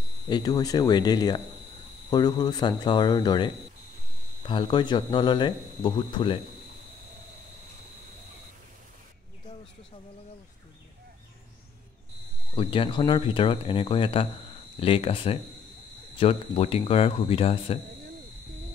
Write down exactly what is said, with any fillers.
এইটো হৈছে ৱেডেলিয়া সৰু সৰু সানফ্লাৱাৰৰ দৰে ভালকৈ যত্ন ললে বহুত ফুলে উদ্যানখনৰ ভিতৰত এনেকৈ এটা লেক আছে য'ত বোটিং কৰাৰ সুবিধা আছে